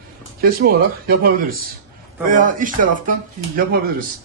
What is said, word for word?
kesim olarak yapabiliriz. Tamam. Veya iç taraftan yapabiliriz.